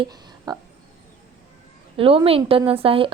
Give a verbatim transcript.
low maintenance आहे